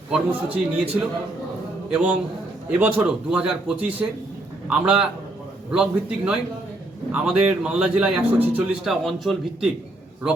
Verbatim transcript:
কর্মসূচি নিয়েছিল এবং এবছরও দু হাজার পঁচিশে আমরা ব্লক ভিত্তিক নয়, আমাদের মালদা জেলায় একশো ছেচল্লিশটা অঞ্চল ভিত্তিক